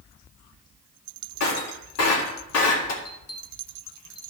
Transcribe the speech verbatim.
(no speech)